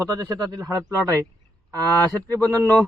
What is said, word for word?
स्वतःच्या शेतातील हळद प्लॉट आहे. शेतकरी बंधूंनो,